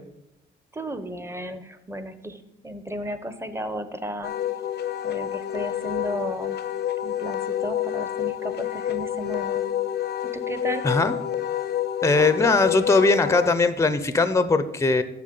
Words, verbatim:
Todo bien. Bueno, aquí, entre una cosa y la otra, creo que estoy haciendo un plancito para ver si me escapo este fin de semana. ¿Y tú qué tal? Ajá. Eh, nada, yo todo bien acá también planificando porque